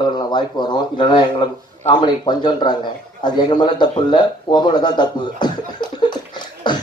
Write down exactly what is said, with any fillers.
வாய்ப்பு வரும், இல்லைன்னா எங்களை காமெடிக்கு பஞ்சம்ன்றாங்க. அது எங்க மேல தப்பு இல்லை, உன் மேல தான் தப்பு.